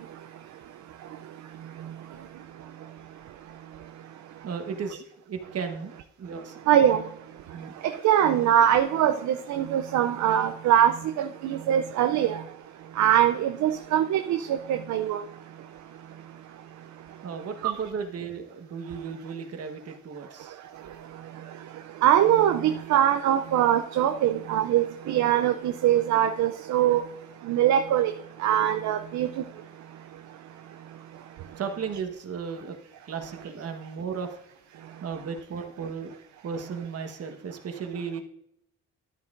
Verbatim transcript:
Uh, it is. It can. Yes. Oh yeah, it can. Uh, I was listening to some uh, classical pieces earlier, and it just completely shifted my mood. Uh, what composer do, do you usually gravitate towards? I'm a big fan of uh, Chopin. Uh, his piano pieces are just so melancholic and uh, beautiful. Chaplin is uh, a classical. I'm more of a Beethoven per- person myself, especially